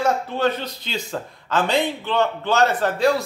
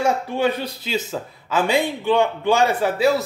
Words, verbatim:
pela tua justiça. Amém? Glórias a Deus.